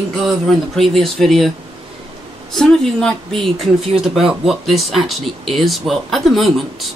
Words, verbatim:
go over in the previous video. Some of you might be confused about what this actually is. Well, at the moment,